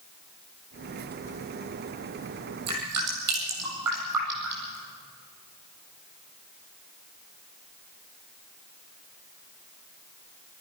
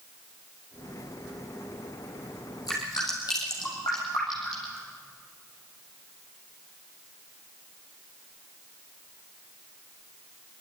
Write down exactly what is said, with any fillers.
(no speech)